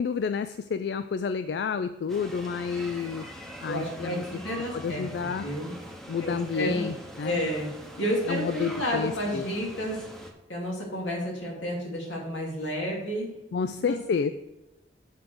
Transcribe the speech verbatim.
dúvida, né, se seria uma coisa legal e tudo, mas Eu acho que é acho super que pode certo, ajudar viu? a mudar Eu espero, ambiente, né? é, e eu É um espero ter modelo ajudado com as conhecido. dicas, que a nossa conversa tinha tenha te deixado mais leve. Com certeza.